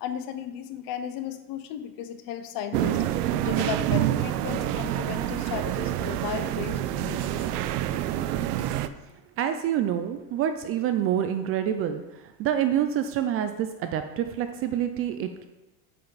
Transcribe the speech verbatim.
Understanding these mechanisms is crucial because it helps scientists develop better treatments and preventive strategies for a wide range of diseases. As you know, what's even more incredible? The immune system has this adaptive flexibility. It